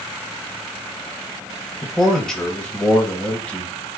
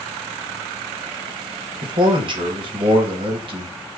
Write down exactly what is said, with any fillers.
The porringer was more than empty.